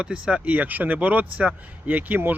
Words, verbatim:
І якщо не боротися, які можуть